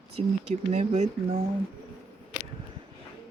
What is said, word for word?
Цінників не видно.